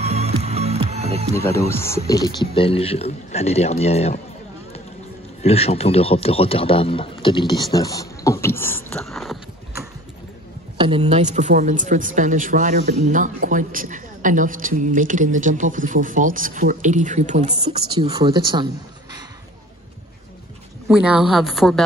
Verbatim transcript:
Avec Nevados et l'équipe belge l'année dernière, le champion d'Europe de Rotterdam deux mille dix-neuf en piste. And a nice performance for the Spanish rider, but not quite enough to make it in the jump off of the full faults for eighty-three point six two for the time. We now have four